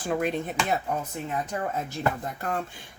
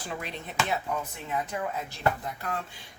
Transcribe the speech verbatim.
reading, hit me up, allseeingeyetarot at gmail dot com.